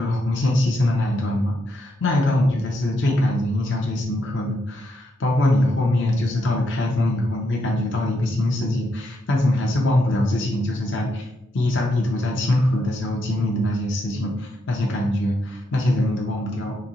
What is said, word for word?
红线牺牲的那一段嘛，那一段我觉得是最感人、印象最深刻的。包括你后面就是到了开封以后，你会感觉到了一个新世界，但是你还是忘不了之前就是在第一张地图在清河的时候经历的那些事情、那些感觉、那些人你都忘不掉。